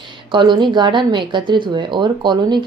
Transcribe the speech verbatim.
colony garden में एकत्रित हुए और कॉलोनी